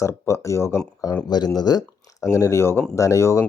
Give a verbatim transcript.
സർപ്പ യോഗം വരുന്നത്. അങ്ങനെ ഒരു യോഗം ധനയോഗം